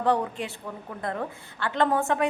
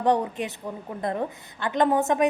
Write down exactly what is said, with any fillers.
బాబా ఊరికేసి కొనుక్కుంటారు. అట్లా మోసపోయి